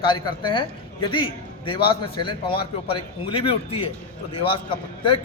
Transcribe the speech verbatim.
कार्य करते हैं। यदि देवास में शैलेंद्र पवार के ऊपर एक उंगली भी उठती है तो देवास का प्रत्येक